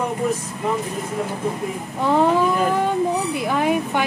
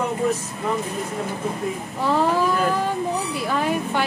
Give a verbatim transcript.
Paubos, ma'am, hindi sila matupi. Oh, mo di ay